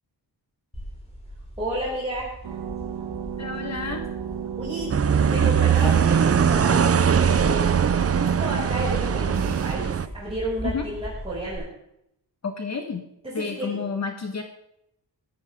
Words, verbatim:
Hola amiga, Hola, hola. oye, me contaba que justo acá en, en mi país abrieron una Ujú. tienda coreana. Ok. Entonces De dije, como maquillaje.